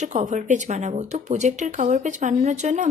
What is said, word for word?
Cover page বানাবো। তো প্রজেক্টের কভার পেজ বানানোর জন্য